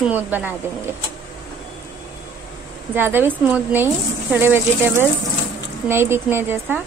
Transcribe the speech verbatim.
Smooth बना देंगे। ज्यादा भी स्मूथ नहीं, थोड़े वेजिटेबल्स नहीं दिखने जैसा।